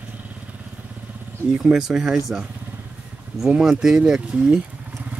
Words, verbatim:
e começou a enraizar. Vou manter ele aqui